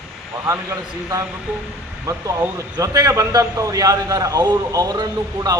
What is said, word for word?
ಮಹಾನ್ಗಳ ಶ್ರೀರಾಮಕ್ಕೂ ಮತ್ತು ಅವ್ರ ಜೊತೆಗೆ ಬಂದಂಥವ್ರು ಯಾರಿದ್ದಾರೆ ಅವರು ಅವರನ್ನು ಕೂಡ